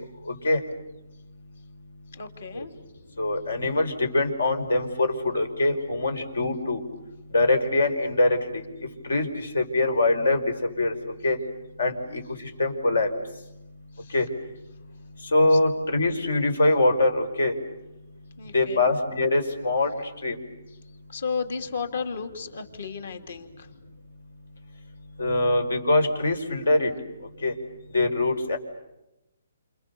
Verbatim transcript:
Okay, Okay. so animals depend on them for food. Okay, humans do too, directly and indirectly. If trees disappear, wildlife disappears. Okay, and ecosystem collapse. Okay, so trees purify water. Okay, they Okay. pass near a small stream. So this water looks uh, clean, I think. Uh, because trees filter it. Okay, their roots